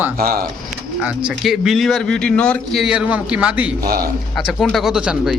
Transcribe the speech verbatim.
হ্যাঁ আচ্ছা কে believer beauty নর কেরিয়ার রুমা কি মাদি? হ্যাঁ আচ্ছা কোনটা কত চান ভাই?